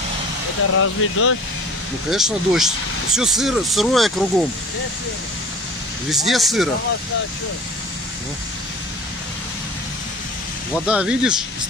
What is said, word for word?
Это разве дождь? Ну, конечно, дождь. Все сыро, сырое кругом. Везде сыро. Ну. Вода, видишь,